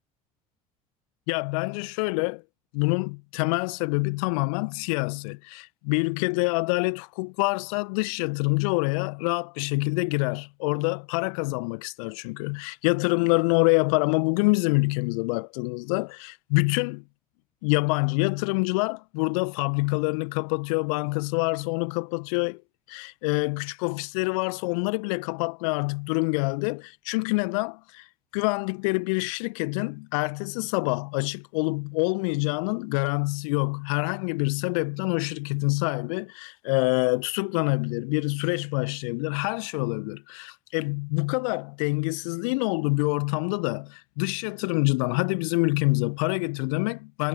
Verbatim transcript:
Ya bence şöyle, bunun temel sebebi tamamen siyasi. Bir ülkede adalet hukuk varsa dış yatırımcı oraya rahat bir şekilde girer. Orada para kazanmak ister çünkü. Yatırımlarını oraya yapar ama bugün bizim ülkemize baktığınızda bütün yabancı yatırımcılar burada fabrikalarını kapatıyor, bankası varsa onu kapatıyor, e, küçük ofisleri varsa onları bile kapatmaya artık durum geldi. Çünkü neden? Güvendikleri bir şirketin ertesi sabah açık olup olmayacağının garantisi yok. Herhangi bir sebepten o şirketin sahibi e, tutuklanabilir, bir süreç başlayabilir, her şey olabilir. E, bu kadar dengesizliğin olduğu bir ortamda da dış yatırımcıdan hadi bizim ülkemize para getir demek ben